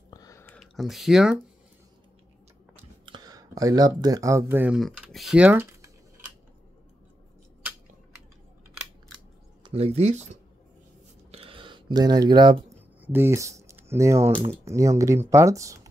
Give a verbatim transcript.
and here. I'll add them, add them here, like this. Then I'll grab these neon neon green parts